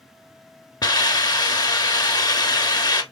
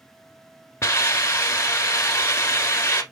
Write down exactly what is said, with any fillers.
(no speech)